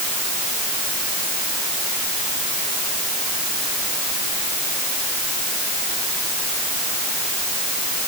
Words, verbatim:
(no speech)